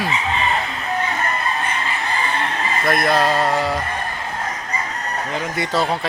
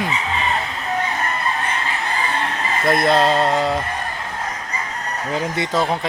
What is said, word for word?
Kaya meron dito akong